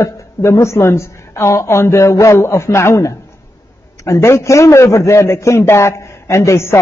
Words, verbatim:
the Muslims uh, on the well of Ma'una. And they came over there, they came back, and they saw